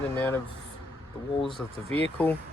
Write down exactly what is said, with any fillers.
in and out of the walls of the vehicle.